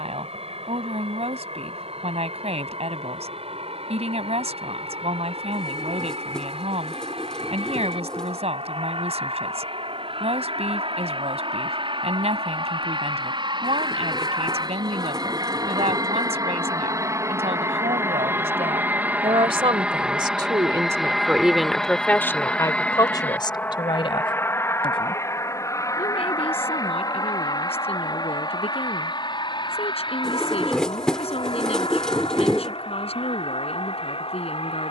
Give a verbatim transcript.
ordering roast beef when I craved edibles, eating at restaurants while my family waited for me at home. And here was the result of my researches. Roast beef is roast beef, and nothing can prevent it. One advocates bending over without once raising up until the whole roll is dead. There are some things too intimate for even a professional agriculturist to write of. You may be somewhat at a loss to know where to begin. Such indecision is only natural and should cause no worry on the part of the young gardener.